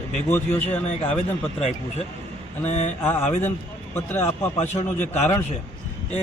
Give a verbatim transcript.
ભેગો થયો છે અને એક આવેદનપત્ર આપ્યું છે અને આ આવેદનપત્ર આપવા પાછળનું જે કારણ છે